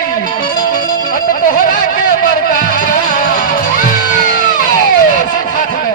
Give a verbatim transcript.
(no speech)